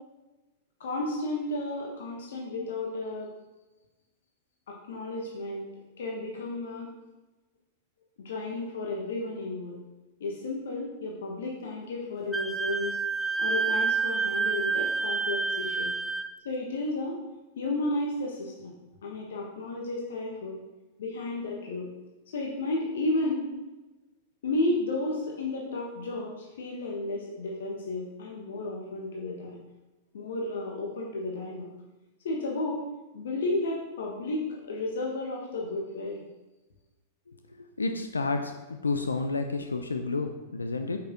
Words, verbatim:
Constant, uh, constant without uh, acknowledgement can become uh, draining for everyone involved. A simple, a public thank you for your service or a thanks for handling that complex issue. So it is a humanize the system and it acknowledges the effort behind that role. So it might even make those in the tough jobs feel uh, less defensive and more often to the di- more uh, open to the dialogue. So it's about building that public reservoir of the goodwill. It starts to sound like a social glue, doesn't it?